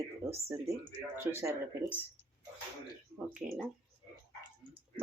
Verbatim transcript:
వస్తుంది. చూసారు ఫ్రెండ్స్, ఓకేనా.